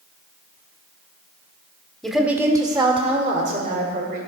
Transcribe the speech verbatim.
You can begin to sell town lots at that appropriate